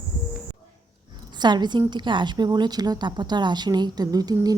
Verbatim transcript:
Servicing থেকে আসবে বলেছিল, তারপর তো আর আসেনি। তো দুই তিন দিন